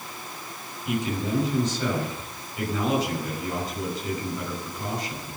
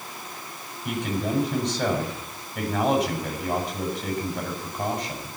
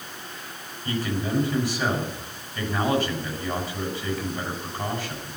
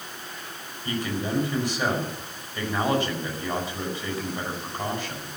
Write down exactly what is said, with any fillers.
He condemned himself, acknowledging that he ought to have taken better precaution.